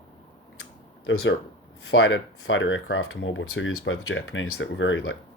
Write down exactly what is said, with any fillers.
those are fighter fighter aircraft in World War Two used by the Japanese that were very like